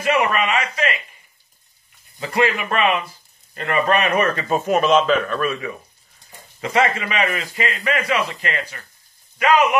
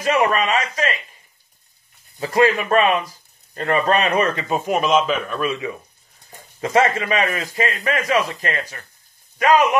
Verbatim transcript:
Around, I think the Cleveland Browns and uh, Brian Hoyer could perform a lot better. I really do. The fact of the matter is, Manziel's a cancer. Down low.